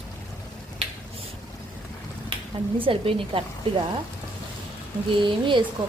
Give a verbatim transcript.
అన్నీ సరిపోయినాయి కరెక్ట్గా, ఇంకేమీ వేసుకో.